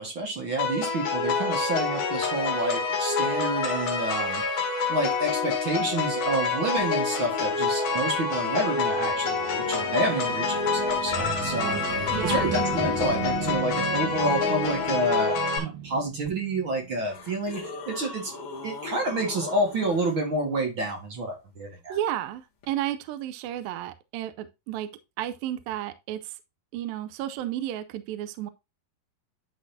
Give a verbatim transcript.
Especially, yeah, these people, they're kinda setting up this whole, like, standard and, um, like, expectations of living and stuff that just most people are never gonna actually reach, and they haven't even reached it themselves, so it's, um, it's very detrimental, I think, to, like, an overall public, uh, positivity, like, uh, feeling. It's a it's it kinda makes us all feel a little bit more weighed down is what I'm getting at. Yeah, and I totally share that. It, uh, like, I think that it's you know, social media could be this